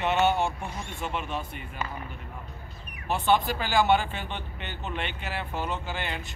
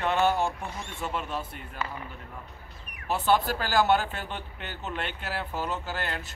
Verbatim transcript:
प्यारा और बहुत ही ज़बरदस्त चीज़ है अल्हम्दुलिल्लाह। और सबसे पहले हमारे फेसबुक पेज को लाइक करें, फॉलो करें एंड